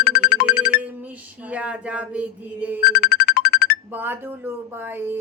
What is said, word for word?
মিলে মিশিয়া যাবে ধীরে বাদল বায়ে